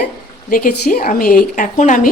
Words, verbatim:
রেখেছি। আমি এই এখন আমি